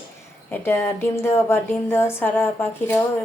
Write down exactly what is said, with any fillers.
এটা ডিম দেওয়া বা ডিম দেওয়া ছাড়া পাখিরাও